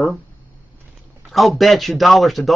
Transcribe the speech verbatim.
I'll bet you dollars to dollars